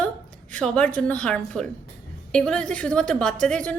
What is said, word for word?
সবার জন্য হার্মফুল। এগুলো যদি শুধুমাত্র বাচ্চাদের জন্য